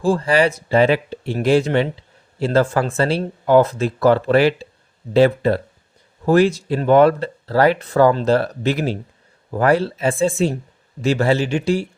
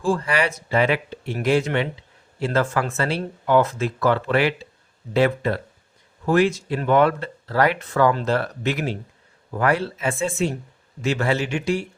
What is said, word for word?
who has direct engagement in the functioning of the corporate debtor, who is involved right from the beginning while assessing the validity